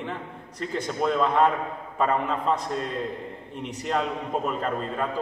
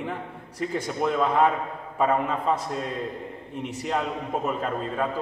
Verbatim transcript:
Sí que se puede bajar para una fase inicial un poco el carbohidrato.